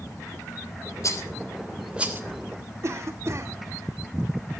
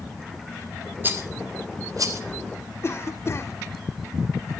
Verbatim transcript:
(no speech)